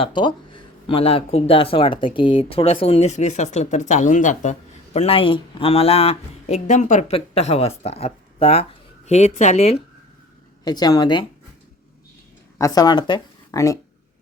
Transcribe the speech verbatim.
जातो. मला खूपदा असं वाटतं की थोडंसं उन्नीस वीस असलं तर चालून जातं, पण नाही, आम्हाला एकदम परफेक्ट हवं असतं. आत्ता हे चालेल ह्याच्यामध्ये असं वाटतं. आणि